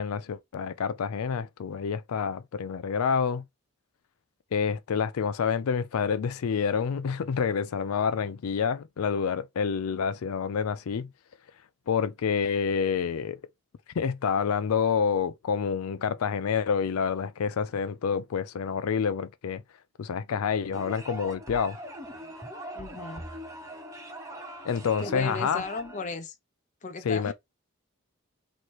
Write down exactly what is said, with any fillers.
en la ciudad de Cartagena, estuve ahí hasta primer grado. Este, lastimosamente mis padres decidieron regresarme a Barranquilla, la lugar, el- la ciudad donde nací, porque estaba hablando como un cartagenero y la verdad es que ese acento pues suena horrible porque tú sabes que ajá, ellos hablan como golpeado. Ujú. Te Entonces, ajá, regresaron por eso, porque sí, me, estabas,